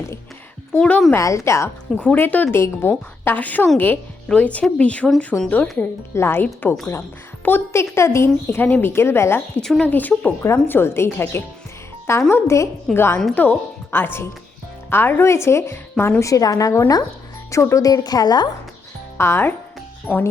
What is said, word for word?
পুরো ম্যালটা ঘুরে তো দেখব, তার সঙ্গে রয়েছে ভীষণ সুন্দর লাইভ প্রোগ্রাম। প্রত্যেকটা দিন এখানে বিকেলবেলা কিছু না কিছু প্রোগ্রাম চলতেই থাকে, তার মধ্যে গান তো আছেই, আর রয়েছে মানুষের আনাগোনা, ছোটদের খেলা আর অনেক